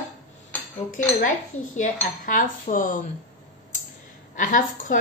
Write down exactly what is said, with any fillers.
Okay, right here I have um I have